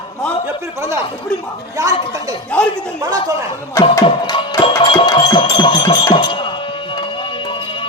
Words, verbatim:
எப்படி பிறந்தா எப்படிமா யாருக்கு தங்கை யாருக்கு தங்கை நான் சொல்றேன்